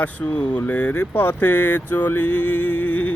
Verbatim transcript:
আসলের পথে চলি।